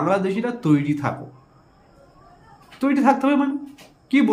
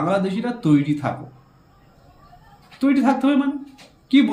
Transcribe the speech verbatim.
বাংলাদেশিরা তৈরি থাকো, তৈরি থাকতে হবে মানে